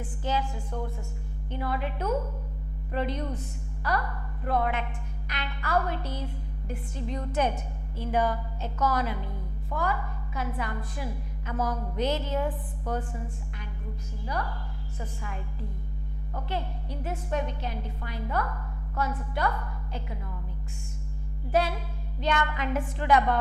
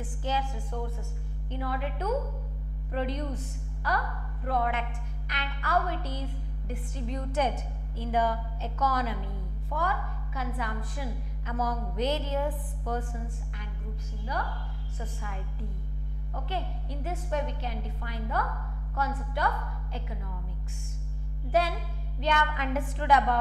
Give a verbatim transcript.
scarce resources in order to produce a product, and how it is distributed in the economy for consumption among various persons and groups in the society. Okay, in this way we can define the concept of economics. Then we have understood about